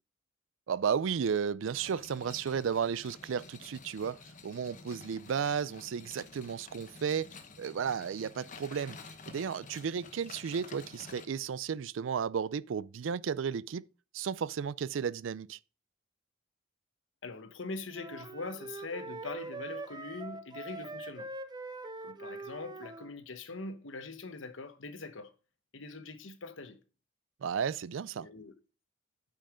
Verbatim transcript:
Ah bah oui, heu, bien sûr que ça me rassurait d'avoir les choses claires tout de suite, tu vois? Au moins on pose les bases, on sait exactement ce qu'on fait, heu, voilà, il y a pas de problème. Et d'ailleurs, tu verrais quel sujet, toi, qui serait essentiel justement à aborder pour bien cadrer l'équipe, sans forcément casser la dynamique? Alors le premier sujet que je vois, ce serait de parler des valeurs communes et des règles de fonctionnement, comme par exemple la communication ou la gestion des accords, des désaccords et des objectifs partagés. Ouais, c'est bien ça.